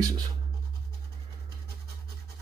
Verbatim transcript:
pieces.